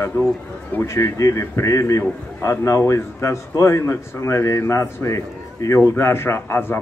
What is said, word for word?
году учредили премию одного из достойных сыновей нации Юлдаша Азаматова.